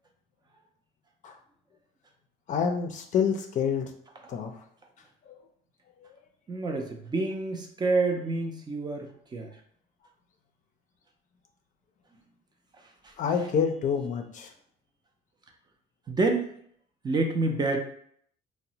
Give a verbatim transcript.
I'm still scared though. What is it? Being scared means you are care. I care too much. Then let me back